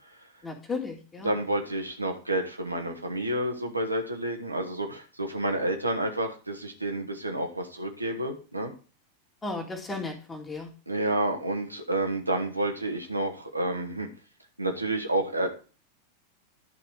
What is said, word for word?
Natürlich, ja. Dann wollte ich noch Geld für meine Familie so beiseite legen, also so so für meine Eltern einfach, dass ich denen 'n bisschen auch was zurückgebe, ne? Oh, das ist ja nett von dir. Ja, und, ähm, dann wollte ich noch, ähm, hm, natürlich auch, äh